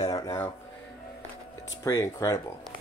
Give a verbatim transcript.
Out now. It's pretty incredible.